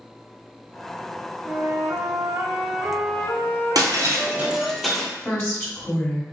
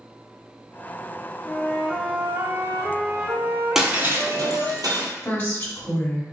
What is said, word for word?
First quarter.